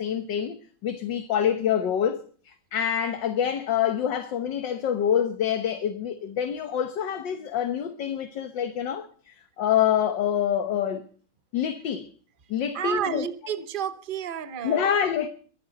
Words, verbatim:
same thing, which we call it your roles. And again, uh, you have so many types of roles there. there we- then you also have this uh, new thing, which is like, you know, uh, uh, uh, litti litti Ah, little jockey or uh, yeah,